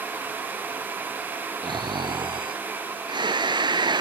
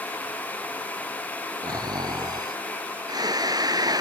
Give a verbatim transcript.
(no speech)